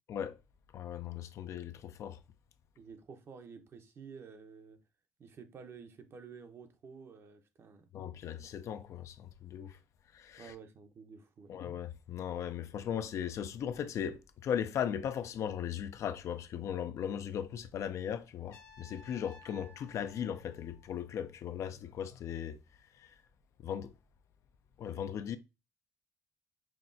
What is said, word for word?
Ouais. Ouais, ouais, non, laisse tomber, il est trop fort. Il est trop fort, il est précis. euh, il fait pas le, il fait pas le héros trop. euh, putain. Non, puis il a dix-sept ans, quoi, c'est un truc de ouf. Ouais, ouais, c'est un truc de fou. Ouais. Ouais, ouais. Non, ouais, mais franchement, moi, c'est c'est surtout, en fait, c'est, tu vois, les fans, mais pas forcément, genre, les ultras, tu vois, parce que bon, l'am- l'ambiance du Grand Prix, c'est pas la meilleure, tu vois, mais c'est plus, genre, comment toute la ville, en fait, elle est pour le club, tu vois. Là, c'était quoi? C'était vendre... ouais, vendredi.